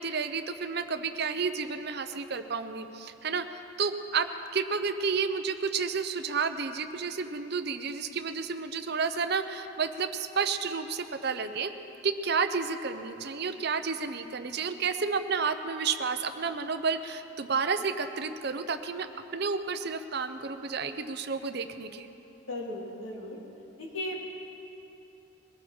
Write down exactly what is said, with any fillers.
रहेगी तो फिर मैं कभी क्या ही जीवन में हासिल कर पाऊँगी, है ना? तो आप कृपा करके ये मुझे कुछ ऐसे सुझाव दीजिए, कुछ ऐसे बिंदु दीजिए जिसकी वज़ह से मुझे थोड़ा-सा ना मतलब स्पष्ट रूप से पता लगे कि क्या चीज़ें करनी चाहिए और क्या चीज़ें नहीं करनी चाहिए और कैसे मैं अपना आत्मविश्वास, अपना मनोबल दोबारा से एकत्रित करूँ ताकि मैं अपने ऊपर सिर्फ़ काम करूँ बजाए कि दूसरों को देखने के। ज़रूर, ज़रूर। देखिए